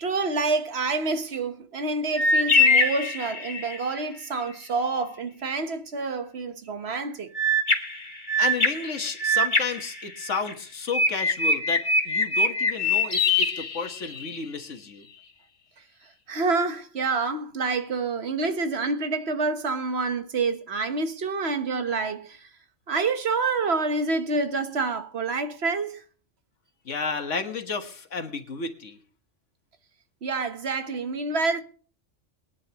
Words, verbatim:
True, like I miss you. In Hindi, it feels emotional. In Bengali, it sounds soft. In French, it uh, feels romantic. And in English, sometimes it sounds so casual that you don't even know if, if the person really misses you. Huh, yeah, like uh, English is unpredictable. Someone says, I missed you, and you're like, are you sure? Or is it uh, just a polite phrase? Yeah, language of ambiguity. Yeah, exactly. Meanwhile,